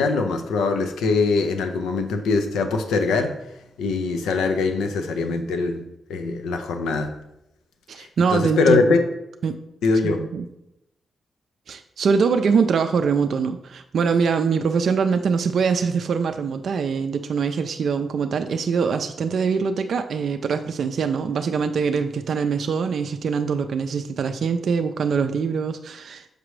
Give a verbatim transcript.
Lo más probable es que en algún momento empiece a postergar y se alarga innecesariamente el, eh, la jornada. No, Entonces, te, pero te- depende, digo sí. yo. Sobre todo porque es un trabajo remoto, ¿no? Bueno, mira, mi profesión realmente no se puede hacer de forma remota, eh, de hecho no he ejercido aún como tal, he sido asistente de biblioteca, eh, pero es presencial, ¿no? Básicamente eres el que está en el mesón, eh, gestionando lo que necesita la gente, buscando los libros,